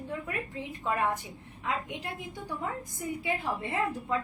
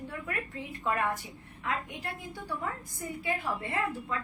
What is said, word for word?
সুন্দর করে প্রিন্ট করা আছে। আর এটা কিন্তু তোমার সিল্কের হবে, হ্যাঁ দুপাট্টা